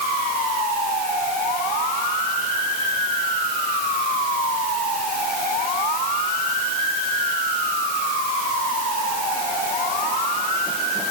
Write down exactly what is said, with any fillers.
(no speech)